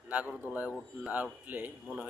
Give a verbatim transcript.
নাগরদোলায় না উঠলে মনে হয়